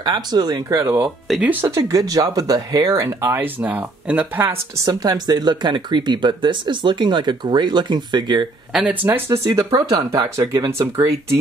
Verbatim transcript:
absolutely incredible. They do such a good job with the hair and eyes now. In the past, sometimes they look kind of creepy, but this is looking like a great looking figure. And it's nice to see the proton packs are given some great detail.